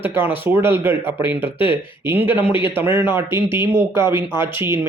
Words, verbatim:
க்கான சூழல்கள் அப்படின்றது இங்க நம்முடைய தமிழ்நாட்டின் திமுகவின் ஆட்சியின்